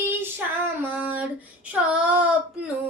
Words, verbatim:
আমার স্বপ্ন